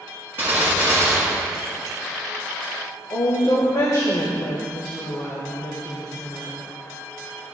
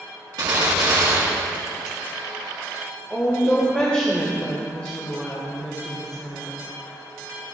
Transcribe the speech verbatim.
Oh, don't mention it, begged Mister Llewellyn, making his hair.